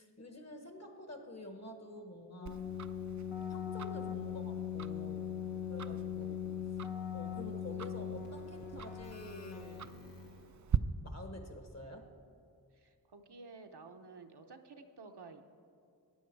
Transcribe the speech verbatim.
요즘엔 생각보다 그 영화도 뭔가 평점도 좋은 것 같고 그래가지고 어 그러면 거기서 어떤 캐릭터가 제일 마음에 들었어요? 거기에 나오는 여자 캐릭터가